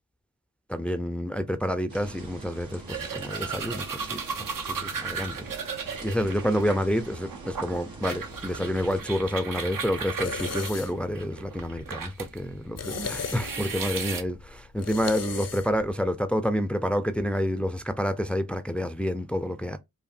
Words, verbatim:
También hay preparaditas y muchas veces, pues como el desayuno, pues sí, sí, sí, adelante. Y es eso, yo cuando voy a Madrid es, es como, vale, desayuno igual churros alguna vez, pero el resto de sitios voy a lugares latinoamericanos, porque, lo, porque madre mía, es- encima los prepara, o sea, lo está todo también preparado, que tienen ahí los escaparates ahí para que veas bien todo lo que hay.